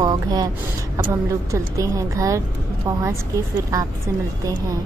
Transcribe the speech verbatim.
Fog है। अब हम लोग चलते हैं घर, पहुंच के फिर आपसे मिलते हैं।